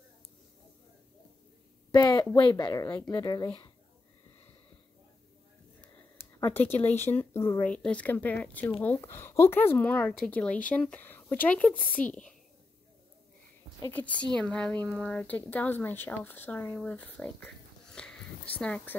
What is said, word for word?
Be way better, like literally. Articulation, great. Let's compare it to Hulk. Hulk has more articulation, which I could see. I could see him having more artic- That was my shelf, sorry, with like snacks.